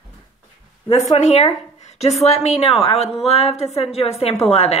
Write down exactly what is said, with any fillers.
This one here, just let me know. I would love to send you a sample of it.